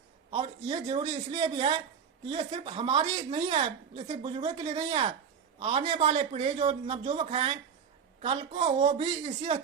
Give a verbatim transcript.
और ये जरूरी इसलिए भी है कि ये सिर्फ हमारी नहीं है, ये सिर्फ बुजुर्गों के लिए नहीं है, आने वाले पीढ़ी जो नवयुवक हैं कल को वो भी इसी